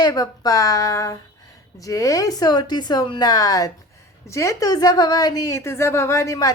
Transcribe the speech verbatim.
जय बाप्पा, जय सोटी सोमनाथ, जय तुळजा भवानी, तुळजा भवानी माता.